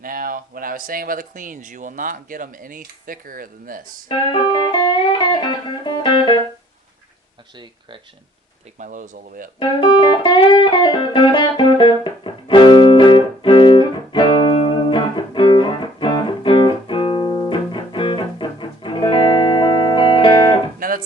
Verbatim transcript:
Now, when I was saying about the cleans, you will not get them any thicker than this. Actually, correction. Take my lows all the way up.